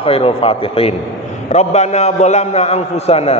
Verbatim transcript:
khairul fatihin. Rabbana zalamna anfusana